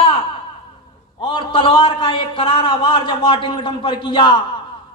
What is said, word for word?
और तलवार का एक करारा वार जब वाशिंगटन पर किया